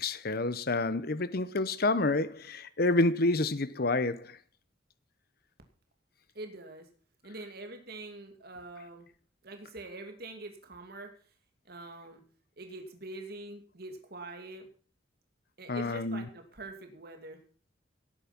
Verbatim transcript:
exhales, and everything feels calmer, right? Even places get quiet. It does. And then everything, um, like you said, everything gets calmer. Um, it gets busy, gets quiet. I- It's just like Um, the perfect weather.